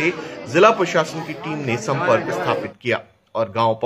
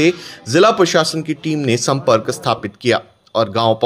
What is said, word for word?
जिला प्रशासन की टीम ने संपर्क स्थापित किया और गांव